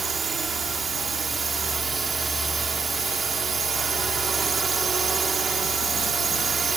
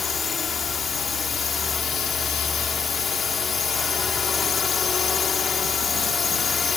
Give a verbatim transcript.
(no speech)